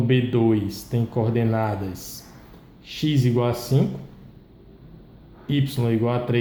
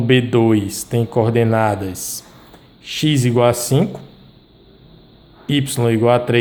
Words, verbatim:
B dois tem coordenadas x igual a cinco, y igual a três.